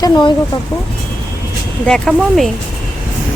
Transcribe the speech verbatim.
নয় গো কাকু, দেখাবো আমি?